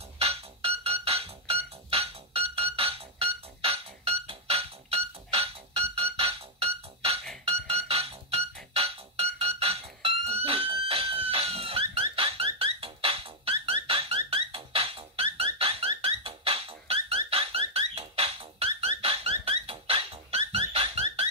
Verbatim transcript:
(no speech)